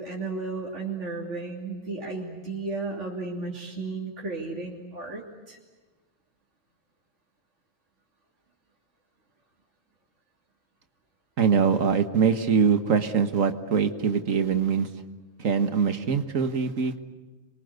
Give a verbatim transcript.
and a little unnerving. The idea of a machine creating art. I know uh, it makes you question what creativity even means. Can a machine truly be